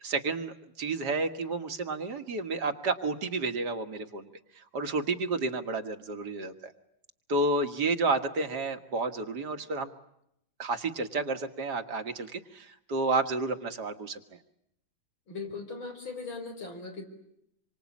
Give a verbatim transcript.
Second चीज़ है कि वो मुझसे माँगेगा कि मे आपका ओटीपी भेजेगा वो मेरे फ़ोन पे और उस ओटीपी को देना बड़ा ज़र ज़रूरी हो जाता है। तो ये जो आदतें हैं बहुत ज़रूरी हैं और इस पर हम ख़ासी चर्चा कर सकते हैं आ आगे चल के। तो आप ज़रूर अपना सवाल पूछ सकते हैं। बिल्कुल, तो मैं आपसे ये भी जानना चाहूँगा कि